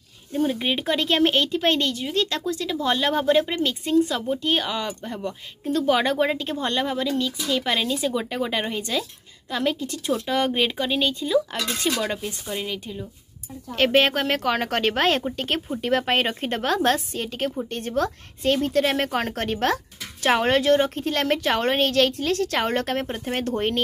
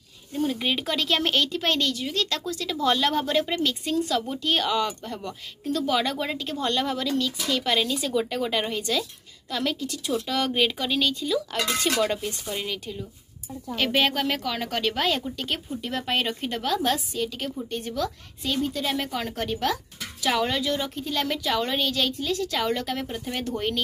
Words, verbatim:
देखो ग्रेड करके आम ये देजु कि ताकू से भल भाव में पूरा मिक्सिंग सबुठी हम किंतु बड़ गोटा टी भल भाव में मिक्स हो पारे से गोटा गोटा रही जाए तो आम कि छोट ग्रेड कर कि बड़ पीस कर एबे आम कौन करवा या टी फुटापी रखीदबा बस ये टी फुटीज से भितर आम कौन करवा चाउल जो रखी आम चाउल नहीं जाइए से चाउल को आम प्रथम धोई